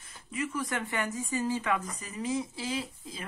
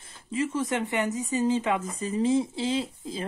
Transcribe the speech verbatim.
Du coup, ça me fait un dix virgule cinq par dix virgule cinq et